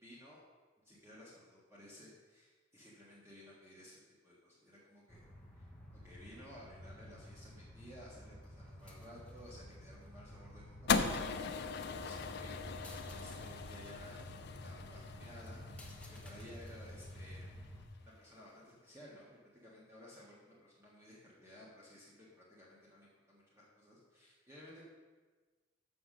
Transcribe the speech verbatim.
vino, ni siquiera la saludó, parece, y simplemente vino a pedir ese tipo de cosas. Era como que, okay, vino a arreglarle la fiesta a mi tía, a hacerle pasar para el rato, a hacerle quedar un mal sabor de boca. ¿no? Que prácticamente ahora se ha vuelto una persona muy descarriada, por así decirlo, que prácticamente no le importan mucho las cosas. Y obviamente